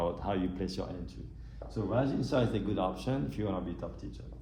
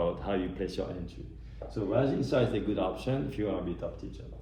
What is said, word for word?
about how you place your entry. So Raj Insight is a good option if you want to be a top teacher.